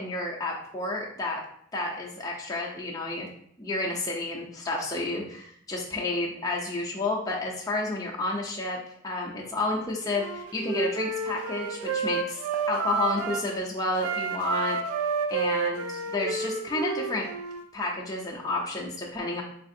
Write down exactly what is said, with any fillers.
you're at port, that that is extra. You know, you, you're in a city and stuff, so you just pay as usual. But as far as when you're on the ship, um, it's all inclusive. You can get a drinks package, which makes alcohol inclusive as well if you want. And there's just kind of different packages and options depending on